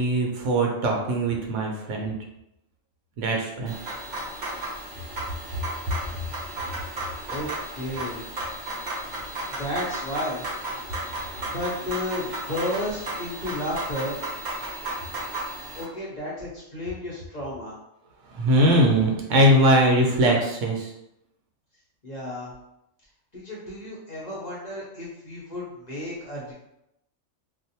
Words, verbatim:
for talking with my friend. That's why. Okay, that's why. But uh, burst into laughter. Okay, that's explain your trauma. Hmm. And my reflexes. Yeah. Teacher, do you ever wonder if we would make a